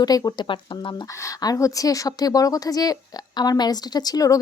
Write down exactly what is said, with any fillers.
ওটাই করতে পারতাম না। আর হচ্ছে সবথেকে বড় কথা যে আমার ম্যারেজ ডেটা ছিল